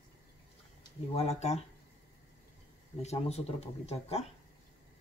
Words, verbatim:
Igual acá le echamos otro poquito acá